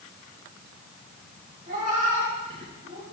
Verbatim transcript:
(no speech)